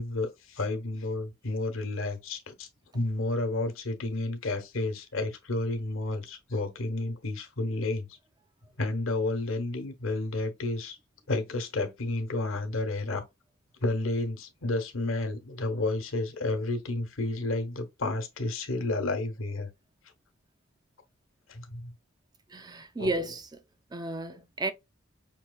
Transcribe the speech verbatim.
I'm more, more relaxed, more about sitting in cafes, exploring malls, walking in peaceful lanes, and the old Delhi, well, that is like a stepping into another era. The lanes, the smell, the voices, everything feels like the past is still alive here. Yes, uh,